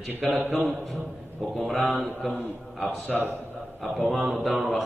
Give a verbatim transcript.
چې کله کوم حکمران کوم افسر اپوانو دان